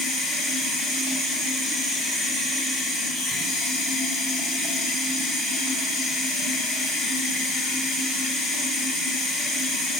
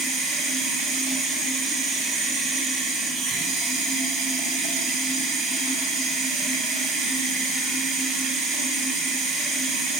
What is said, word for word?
(no speech)